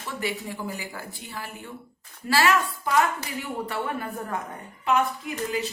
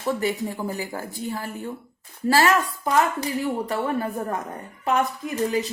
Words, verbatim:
को देखने को मिलेगा। जी हाँ लियो, नया स्पार्क रिन्यू होता हुआ नजर आ रहा है। पास्ट की रिलेशन